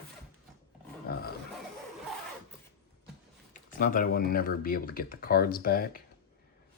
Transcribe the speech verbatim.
Uh, it's not that I would never be able to get the cards back.